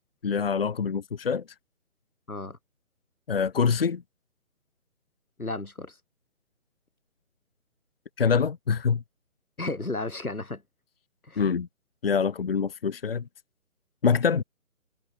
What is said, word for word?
لها علاقة بالمفروشات. اه. آه كرسي. لا مش كرسي. كنبة. لا مش كنفة. مم. لها علاقة بالمفروشات. مكتب.